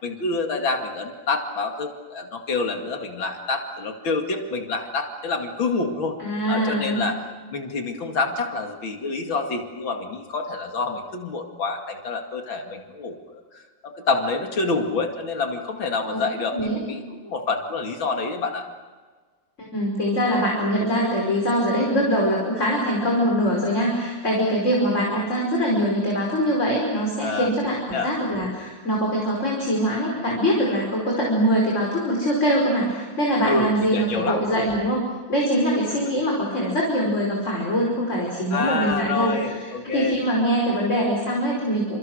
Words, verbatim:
Mình cứ đưa tay ra mình ấn tắt báo thức, à, nó kêu lần nữa mình lại tắt, rồi nó kêu tiếp mình lại tắt, thế là mình cứ ngủ thôi. Đó, cho nên À. là mình thì mình không dám chắc là vì cái lý do gì, nhưng mà mình nghĩ có thể là do mình thức muộn quá, thành ra là cơ thể mình nó ngủ nó cái tầm đấy nó chưa đủ ấy, cho nên là mình không thể nào mà dậy được, thì mình nghĩ cũng một phần cũng là lý do đấy đấy bạn ạ. Ừm, tính ra là bạn cũng nhận ra cái lý do rồi đấy, bước đầu là cũng khá là thành công một nửa rồi nha. Tại vì cái việc mà bạn đặt ra rất là nhiều những cái báo thức như vậy ấy, nó sẽ khiến cho Ờ, bạn thế cảm giác à? được là nó có cái thói quen trì hoãn ấy. Bạn biết được là có có tận mười cái báo thức nó chưa kêu cơ mà, nên là bạn Ừ, làm chính gì là là phải nhiều lắm vội dậy mà, đúng không? Đây chính là cái suy nghĩ mà có thể là rất nhiều người gặp phải luôn, không phải là chỉ mỗi một mình À, bạn đâu. rồi, ô Thì khi kê. mà nghe cái vấn đề này xong ấy, thì mình cũng